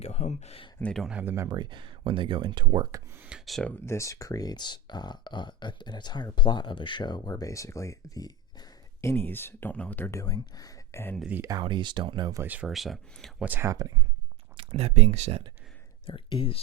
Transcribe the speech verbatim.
go home, and they don't have the memory when they go into work. So this creates uh, uh, a, an entire plot of a show where basically the innies don't know what they're doing, and the outies don't know vice versa what's happening. That being said, there is